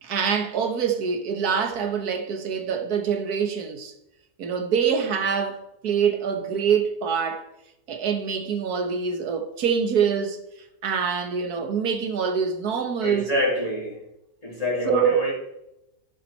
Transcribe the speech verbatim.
And obviously, last I would like to say the, the generations, you know, they have played a great part in making all these uh, changes, and you know, making all these normals. Exactly. Exactly. What, So what